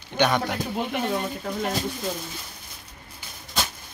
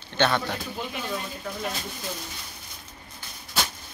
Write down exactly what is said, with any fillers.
এটা হাতা একটু বলতে হবে আমাকে, তাহলে আমি বুঝতে পারবো।